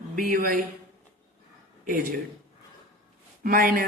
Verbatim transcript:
by az minus